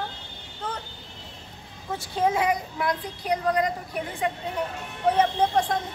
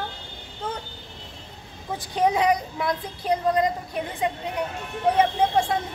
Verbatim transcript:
तो कुछ खेल है, मानसिक खेल वगैरह तो खेल ही सकते हैं। कोई अपने पसंद